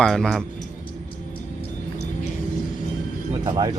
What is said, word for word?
ว่ากันมาครับมันถลาย